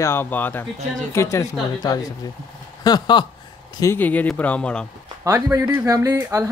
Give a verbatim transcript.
क्या बात है, किचन समोसे ताजी सब्जी ठीक है जी भरा माड़ा। हाँ जी भाई यूट्यूब फैमिली